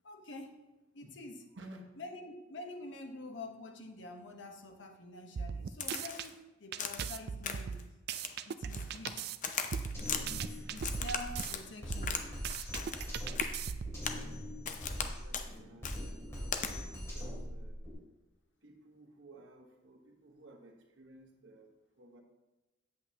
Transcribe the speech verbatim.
Okay, it is. Many many women grow up watching their mother suffer financially. So when they prioritize money, it is gift, it is self protection. uh, people who have or people who have experienced uh, poverty